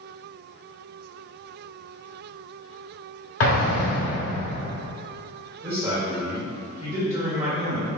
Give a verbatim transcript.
This I believe he did during my illness.